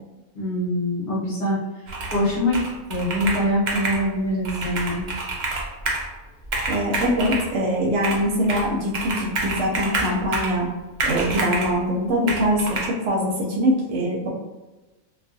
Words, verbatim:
Hmm, o güzel. Hoşuma gitti. Bir bayağı kullanabiliriz yani. Ee, evet, e, yani mesela ciddi ciddi zaten kampanya e, planlandığında bu tarz çok fazla seçenek e,